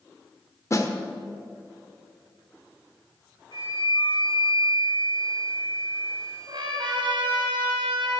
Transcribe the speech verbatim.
(no speech)